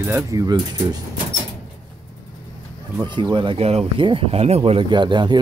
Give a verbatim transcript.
Love you roosters. Let's see what I got over here. I know what I got down here.